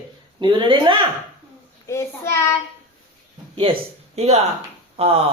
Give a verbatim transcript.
ನೀವು ರೆಡಿನಾ? Yes sir. S. ಈಗ